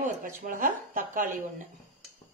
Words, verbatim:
ஒரு பச்சை மிளகாய், தக்காளி ஒன்று.